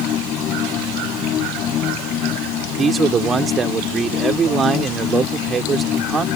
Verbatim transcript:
These were the ones that would read every line in their local papers upon